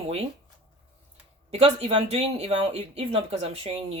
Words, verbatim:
way, because if I'm doing if I if, if not because I'm showing you